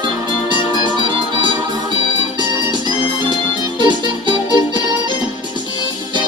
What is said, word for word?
(no speech)